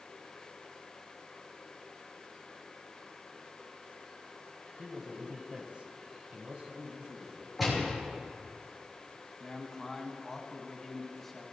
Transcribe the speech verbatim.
He was a little tense. He was very unusual. Graham climbed awkwardly into the second.